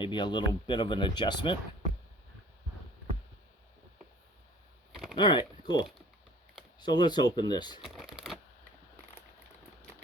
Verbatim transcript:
Maybe a little bit of an adjustment. All right, cool. So let's open this.